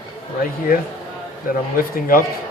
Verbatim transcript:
right here that I'm lifting up.